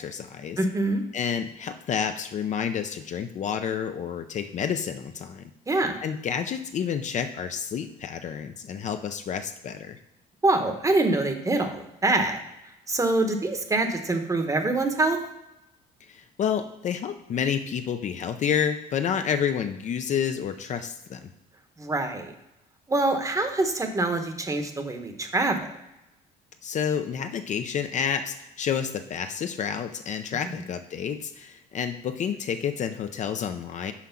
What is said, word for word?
exercise, Mhm. and health apps remind us to drink water or take medicine on time. Yeah. And gadgets even check our sleep patterns and help us rest better. Whoa, I didn't know they did all of that. So, do these gadgets improve everyone's health? Well, they help many people be healthier, but not everyone uses or trusts them. Right. Well, how has technology changed the way we travel? So, navigation apps show us the fastest routes and traffic updates, and booking tickets and hotels online